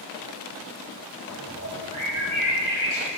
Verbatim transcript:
(no speech)